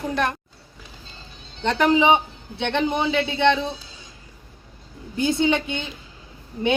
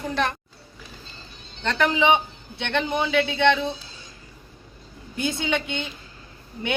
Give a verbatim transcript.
గతంలో జగన్మోహన్ రెడ్డి గారు బీసీలకి